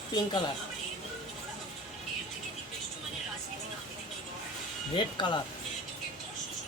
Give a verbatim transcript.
pink colour, red colour,